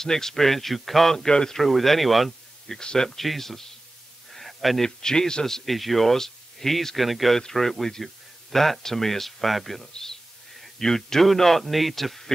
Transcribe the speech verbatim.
an experience you can't go through with anyone except Jesus. And if Jesus is yours, he's going to go through it with you. That to me is fabulous. You do not need to fear